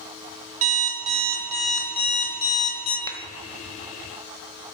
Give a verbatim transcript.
(no speech)